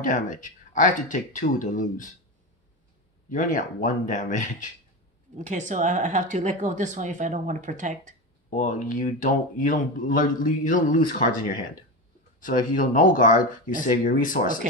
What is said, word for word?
damage. I have to take two to lose. You're only at one damage. Okay, so I have to let go of this one if I don't want to protect. Well, you don't. You don't. You don't lose cards in your hand. So if you don't no guard, you I save see. your resources. Okay.